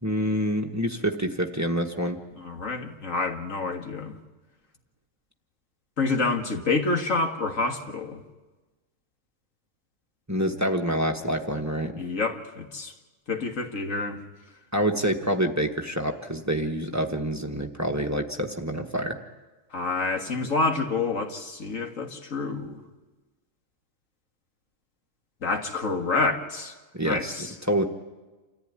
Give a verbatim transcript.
Mm, use fifty fifty on this one. All right. Yeah, I have no idea. Brings it down to baker shop or hospital. And this that was my last lifeline, right? Yep, it's fifty fifty here. I would say probably baker shop because they use ovens and they probably like set something on fire. Uh, it seems logical. Let's see if that's true. That's correct. Yes, nice. Totally.